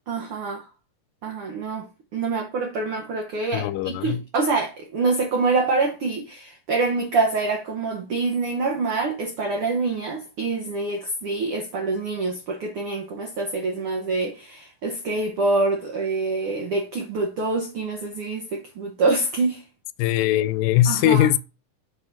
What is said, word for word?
Ajá, ajá, no, no me acuerdo, pero me acuerdo que, No. inclu- o sea, no sé cómo era para ti, pero en mi casa era como Disney normal es para las niñas y Disney X D es para los niños, porque tenían como estas series más de skateboard, eh, de Kick Buttowski, no sé si viste Kick Buttowski. Sí, sí, Ajá.